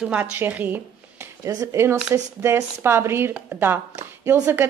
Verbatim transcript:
tomate cherry. Eu não sei se desse para abrir, dá. Eles